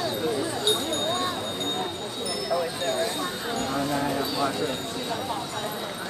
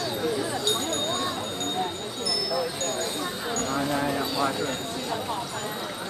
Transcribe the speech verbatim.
花式。